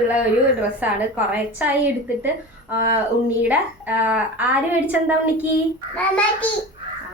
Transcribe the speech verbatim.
ഉള്ള ഒരു ഡ്രസ്സാണ്. കുറച്ചായി എടുത്തിട്ട്. ഉണ്ണിയുടെ ആര് മേടിച്ചെന്താ ഉണ്ണിക്ക്?